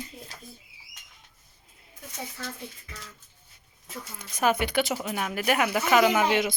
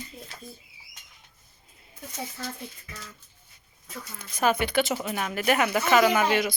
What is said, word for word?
Salfetka. Çok önemli. Salfetka çok önemlidir. Həm də koronavirus